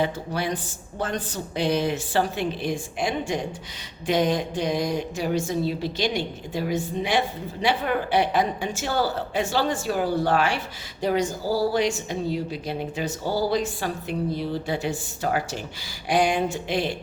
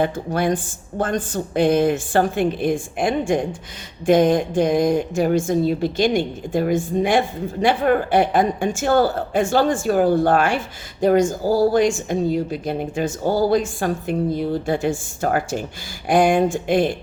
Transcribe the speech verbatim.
that once once uh, something is ended, the, the, there is a new beginning. There is never, never uh, un, until, as long as you're alive, there is always a new beginning. There's always something new that is starting. And uh,